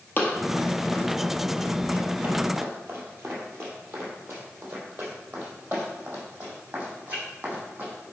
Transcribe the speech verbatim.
(no speech)